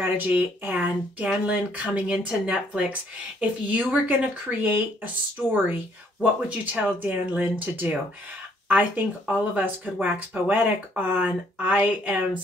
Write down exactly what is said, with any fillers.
strategy and Dan Lin coming into Netflix. If you were going to create a story, what would you tell Dan Lin to do? I think all of us could wax poetic on, I am